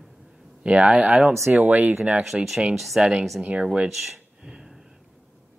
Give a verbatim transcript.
Yeah, I, I don't see a way you can actually change settings in here, which